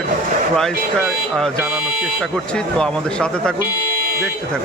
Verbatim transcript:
প্রাইসটা জানানোর চেষ্টা করছি, তো আমাদের সাথে থাকুন, দেখতে থাকুন।